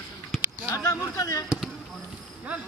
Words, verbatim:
Nereden vurkalı?